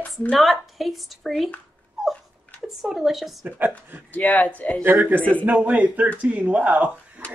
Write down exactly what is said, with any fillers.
It's not taste-free. Oh, it's so delicious. Yeah, it's... Erica says, no way, thirteen, wow.